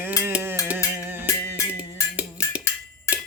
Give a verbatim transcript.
(no speech)